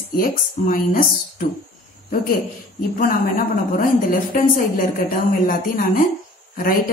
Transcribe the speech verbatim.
x minus two. Okay, இப்போ நாம என்ன பண்ண போறோம், இந்த left hand sideல இருக்க term எல்லாத்தையும் நான் right